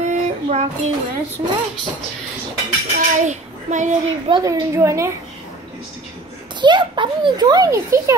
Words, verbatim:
Rocky Ranch Snacks. My, my little brother is enjoying it. Yep, I'm enjoying it.